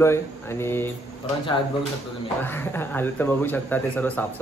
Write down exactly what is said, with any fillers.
आणि शाळेत बघू शकता तुम्ही आलं तर बघू शकता ते सर्व साफ